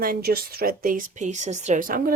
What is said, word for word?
then just thread these pieces through. So I'm going